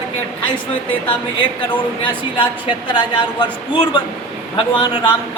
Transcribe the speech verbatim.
अट्ठाईसवें तेता में एक करोड़ उन्यासी लाख छिहत्तर हजार वर्ष पूर्व भगवान राम